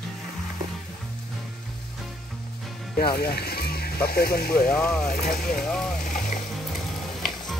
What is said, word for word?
Đi nào đi nào. Tóc cây con bưởi ơi, anh em bưởi ơi.